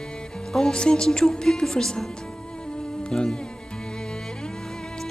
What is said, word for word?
Ama bu senin için çok büyük bir fırsat. Yani